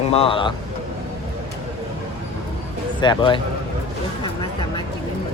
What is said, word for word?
มาเหรอแสบเลย